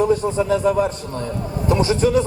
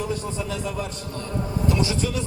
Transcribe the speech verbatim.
залишилося незавершеною, тому що цю